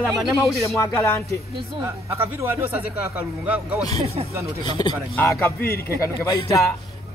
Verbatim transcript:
Abana mawulire mwagala nte. Akaviri wali osaze ka kalulu nga nga wasizza n'oteka mu kala. Akaviri ke kano ke bayita